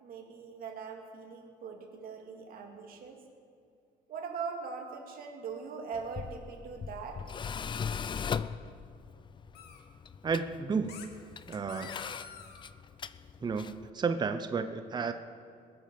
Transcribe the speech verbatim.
Maybe when I'm feeling particularly ambitious. What about nonfiction? Do you ever dip into that? I do, uh, you know, sometimes, but as